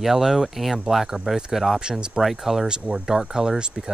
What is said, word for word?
Yellow and black are both good options, bright colors or dark colors, because